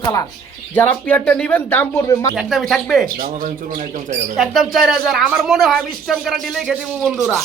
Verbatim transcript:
Colour যারা পেয়ারটা নেবেন দাম পড়বে একদমই থাকবে একদম চার হাজার। আমার মনে হয় আমি স্ট্যাম্প গ্যারান্টি লিখে দিব বন্ধুরা।